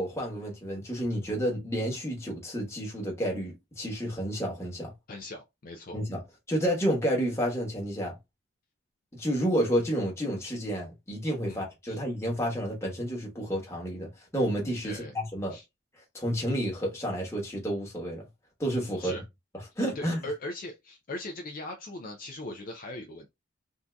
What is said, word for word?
我换个问题问，就是你觉得连续九次奇数的概率其实很小很小很小，没错，很小。就在这种概率发生的前提下，就如果说这种这种事件一定会发生，就它已经发生了，它本身就是不合常理的。那我们第十次加什么，从情理和上来说，其实都无所谓了，都是符合的。对，而而且而且这个压注呢，其实我觉得还有一个问题。